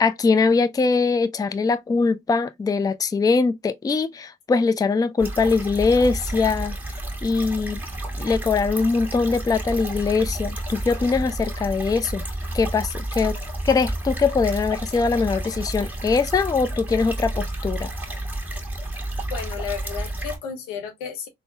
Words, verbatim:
a quién había que echarle la culpa del accidente y pues le echaron la culpa a la iglesia y le cobraron un montón de plata a la iglesia. ¿Tú qué opinas acerca de eso? ¿Qué pasó? ¿Qué crees tú que podría haber sido la mejor decisión? ¿Esa o tú tienes otra postura? Bueno, la verdad es que considero que sí,